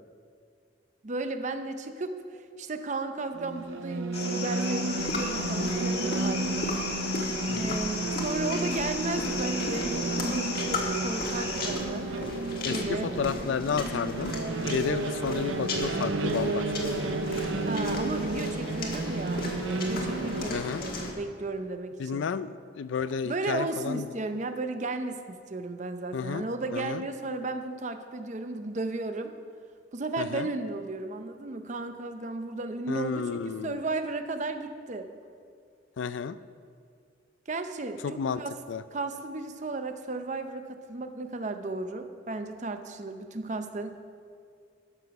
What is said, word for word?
Böyle ben de çıkıp işte Kaan Kafkan buradayım, gelmeyi bekliyorum falan. Sonra o da gelmez böyle. Eski fotoğraflarını atardı. Geri sonra bir bakıyor farklı bambaşka. Ama video çekiyorum ya. Hı-hı. Bekliyorum demek için. Bilmem böyle, böyle hikaye olsun falan. istiyorum ya, böyle gelmesin istiyorum ben zaten. Yani o da gelmiyor, sonra ben bunu takip ediyorum, bunu dövüyorum. Bu sefer Hı-hı. ben ünlü oluyorum, anladın mı? Kaan Kazgan buradan ünlü hmm. oldu çünkü Survivor'a kadar gitti. Hı-hı. Gerçi çok, çok mantıklı. Kas, kaslı birisi olarak Survivor'a katılmak ne kadar doğru? Bence tartışılır. Bütün kasların